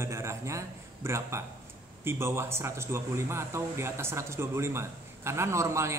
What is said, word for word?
darahnya berapa, di bawah seratus dua puluh lima atau di atas seratus dua puluh lima, karena normalnya